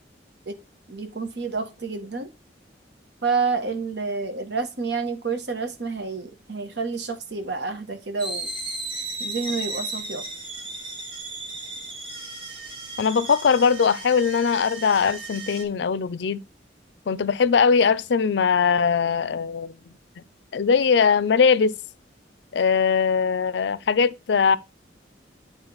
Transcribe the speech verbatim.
بت- بيكون فيه ضغط جدا. فالرسم يعني كورس الرسم هي... هيخلي الشخص يبقى اهدى كده وذهنه يبقى صافي اكتر. انا بفكر برضو احاول ان انا ارجع ارسم تاني من اول وجديد. كنت بحب قوي ارسم آه، آه، زي ملابس، آه، حاجات